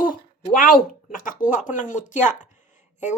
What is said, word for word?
Wow! Nakakuha ko ng mutya. Eh,